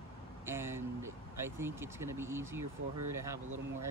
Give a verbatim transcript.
and I think it's going to be easier for her to have a little more